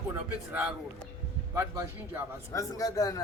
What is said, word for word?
Bona petsiraro. But bashinja abazo.